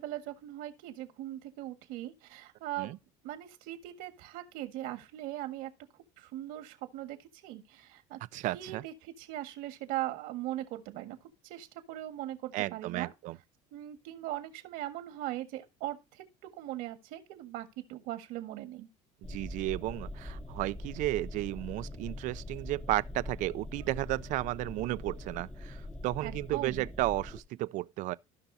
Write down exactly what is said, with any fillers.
বেলা যখন হয় কি যে ঘুম থেকে উঠি, আ হুম, মানে স্মৃতিতে থাকে যে আসলে আমি একটা খুব সুন্দর স্বপ্ন দেখেছি। আ আচ্ছা, কি আচ্ছা। দেখেছি আসলে সেটা মনে করতে পারি না। খুব চেষ্টা করেও মনে করতে পারি একদম, না। একদম। উম কিংবা অনেক সময় এমন হয় যে অর্ধেকটুকু মনে আছে কিন্তু বাকিটুকু আসলে মনে নেই। জি, জি এবং হয় কি যে, যেই মোস্ট ইন্টারেস্টিং যে পার্টটা থাকে ওটিই দেখা যাচ্ছে আমাদের মনে পড়ছে না। তখন কিন্তু একদম। বেশ একটা অস্বস্তিতে পড়তে হয়।